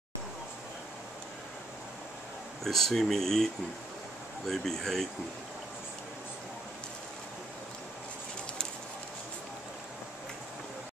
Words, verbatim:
They see me eating, they be hating.